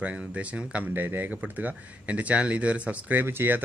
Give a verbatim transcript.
അഭിപ്രായ നിർദ്ദേശങ്ങൾ കമൻറ്റായി രേഖപ്പെടുത്തുക. എൻ്റെ ചാനൽ ഇതുവരെ സബ്സ്ക്രൈബ് ചെയ്യാത്ത